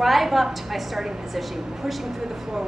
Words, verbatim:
drive up to my starting position, pushing through the floor